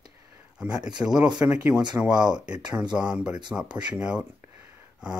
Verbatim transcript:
I'm, it's a little finicky. Once in a while it turns on, but it's not pushing out. Uh,